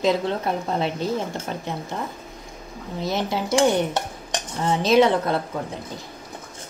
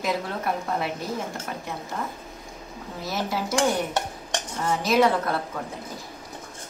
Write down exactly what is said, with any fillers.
పెరుగులో కలపాలండి, ఎంత పడితే అంత. ఏంటంటే నీళ్ళలో కలపకూడదండి.